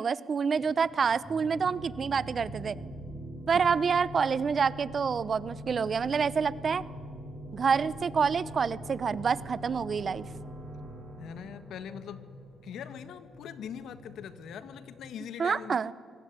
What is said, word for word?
होगा। स्कूल में जो था था स्कूल में तो हम कितनी बातें करते थे, पर अब यार कॉलेज में जाके तो बहुत मुश्किल हो गया। मतलब ऐसे लगता है घर से कॉलेज, कॉलेज से घर, बस खत्म हो गई लाइफ है ना यार। पहले मतलब यार वही ना पूरे दिन ही बात करते रहते थे यार, मतलब कितना इजीली। हाँ